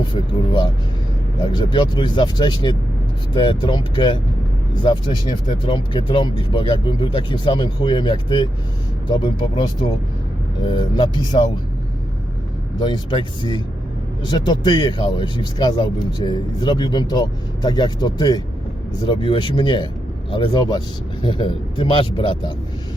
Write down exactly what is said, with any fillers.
kurwa. Także Piotruś, za wcześnie w tę trąbkę, za wcześnie w tę trąbkę trąbisz, bo jakbym był takim samym chujem jak ty, to bym po prostu e, napisał do inspekcji, że to ty jechałeś i wskazałbym cię i zrobiłbym to tak, jak to ty zrobiłeś mnie. Ale zobacz, ty masz brata.